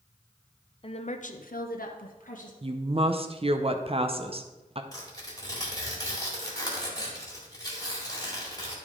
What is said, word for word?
And the merchant filled it up with precious... You must hear what passes. I...